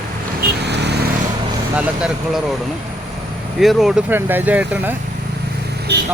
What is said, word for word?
നല്ല തിരക്കുള്ള റോഡാണ്. ഈ റോഡ് ഫ്രണ്ടേജ് ആയിട്ടാണ്